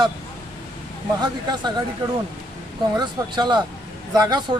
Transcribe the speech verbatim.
महाविकास आघाडीकडून काँग्रेस पक्षाला जागा सोड